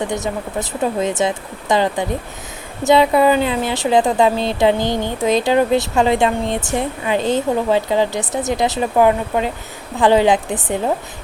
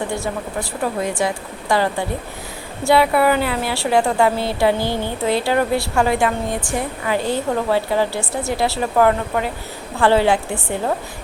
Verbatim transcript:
তাদের জামা কাপড় ছোটো হয়ে যায় খুব তাড়াতাড়ি, যার কারণে আমি আসলে এত দামি এটা নিইনি। তো এটারও বেশ ভালোই দাম নিয়েছে। আর এই হলো হোয়াইট কালার ড্রেসটা, যেটা আসলে পরানোর পরে ভালোই লাগতেছিল।